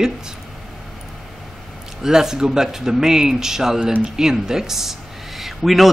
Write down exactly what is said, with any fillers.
it. Let's go back to the main challenge index. We know